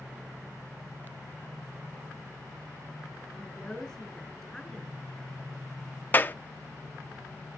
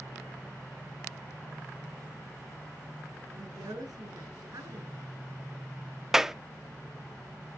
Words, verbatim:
And those who get tired